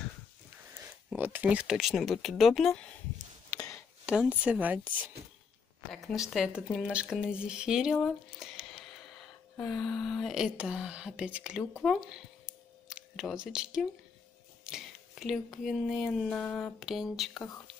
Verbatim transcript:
Вот, в них точно будет удобно танцевать. Так, ну что, я тут немножко назефирила. Это опять клюква, розочки клюквенные на пряничках.